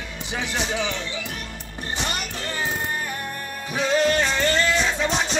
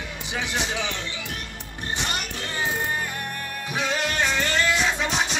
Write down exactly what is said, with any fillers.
Yes, I do. Okay. Yes, I want you.